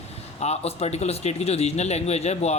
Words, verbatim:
आ, उस particular state की जो रीजनल लैंग्वेज है वो